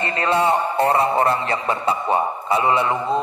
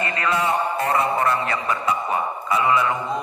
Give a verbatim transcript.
Inilah orang-orang yang bertakwa. Kalau lalu